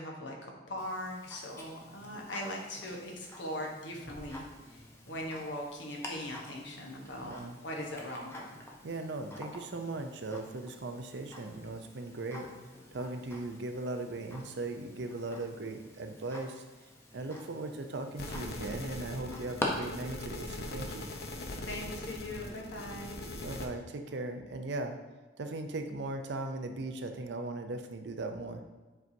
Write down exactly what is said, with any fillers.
We have like a park, so uh, I like to explore differently when you're walking and paying attention about what is around. Yeah, no, thank you so much uh, for this conversation. You know, it's been great talking to you. You gave a lot of great insight. You gave a lot of great advice. And I look forward to talking to you again, and I hope you have a great night today. So thank you. Thank you. Bye-bye. Bye-bye. Take care. And yeah, definitely take more time in the beach. I think I want to definitely do that more.